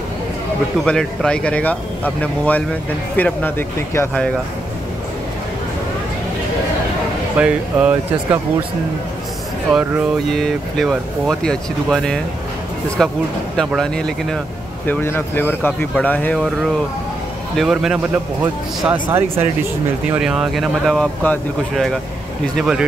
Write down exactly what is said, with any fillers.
बिट्टू पहले ट्राई करेगा अपने मोबाइल में, देन फिर अपना देखते हैं क्या खाएगा। भाई चस्का फूड्स और ये फ्लेवर बहुत ही अच्छी दुकानें हैं। चस्का फूड इतना बड़ा नहीं है लेकिन फ्लेवर जो ना फ्लेवर काफ़ी बड़ा है और फ्लेवर में ना मतलब बहुत सा, सारी सारी डिशेस मिलती हैं और यहाँ आके ना मतलब आपका दिल खुश हो जाएगा। Reasonable rate